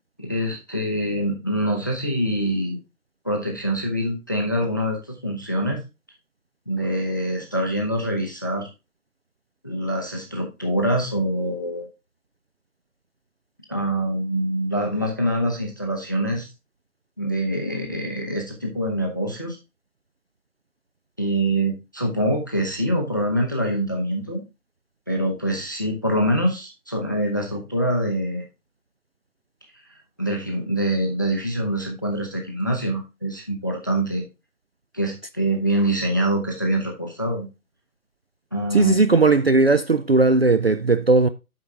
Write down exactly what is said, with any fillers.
Este, no sé si Protección Civil tenga alguna de estas funciones de estar yendo a revisar las estructuras o ah, la- más que nada las instalaciones de este tipo de negocios. Y supongo que sí, o probablemente el ayuntamiento, pero pues sí, por lo menos so- eh, la estructura de, del, gim- de- del edificio donde se encuentra este gimnasio es importante que esté bien diseñado, que esté bien reforzado. Sí, sí, Ah, sí, como la integridad estructural de, de, de todo.